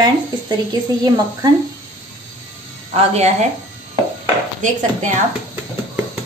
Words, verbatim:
Friends, इस तरीके से ये मक्खन आ गया है, देख सकते हैं आप।